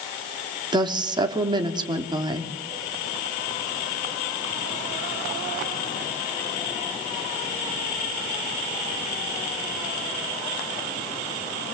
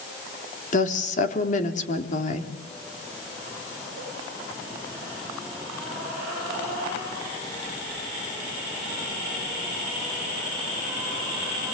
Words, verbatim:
Thus several minutes went by.